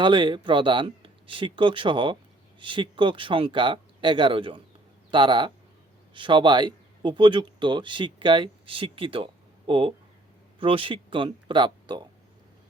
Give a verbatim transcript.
তাহলে প্রধান শিক্ষক সহ শিক্ষক সংখ্যা এগারো জন। তারা সবাই উপযুক্ত শিক্ষায় শিক্ষিত ও প্রশিক্ষণ প্রাপ্ত।